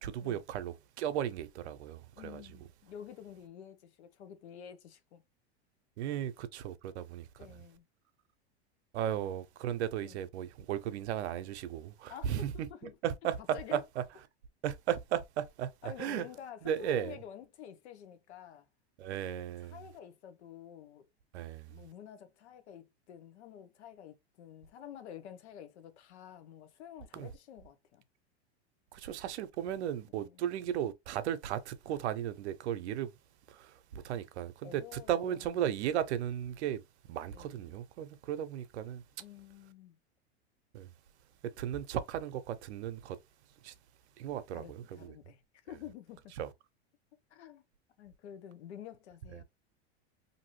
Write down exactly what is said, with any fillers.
교두보 역할로 껴버린 게 있더라고요. 그래가지고 음, 여기도 근데 이해해 주시고 저기도 이해해 주시고 예, 그쵸. 그러다 보니까는 네. 아유, 그런데도 이제 뭐 월급 인상은 안 해주시고 아? 갑자기요? 아니 뭔가 네, 상상력이 예. 원체 있으시니까 예. 차이가 있어도 예. 뭐 문화적 차이가 있든 선호 차이가 있든 사람마다 의견 차이가 있어도 다 뭔가 수용을 잘 해주시는 것 같아요. 그쵸. 사실 보면은 뭐 뚫리기로 다들 다 듣고 다니는데 그걸 이해를 못하니까. 근데 오. 듣다 보면 전부 다 이해가 되는 게 많거든요. 그러다, 그러다 보니까는 음. 네. 듣는 척하는 것과 듣는 것인 것 같더라고요. 결국엔. 그렇죠. 그래도 능력자세요. 네.